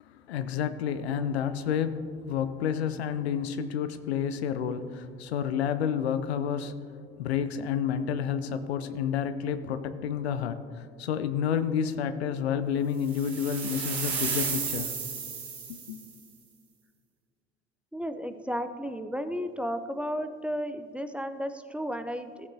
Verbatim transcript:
Exactly, and that's where workplaces and institutes plays a role. So reliable work hours, breaks, and mental health supports indirectly protecting the heart. So ignoring these factors while blaming individual misses the bigger picture. Yes, exactly. When we talk about uh, this, and that's true, and I